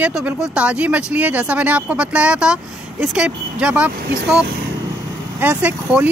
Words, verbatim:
ये तो बिल्कुल ताज़ी मछली है, जैसा मैंने आपको बतलाया था। इसके जब आप इसको ऐसे खोलिए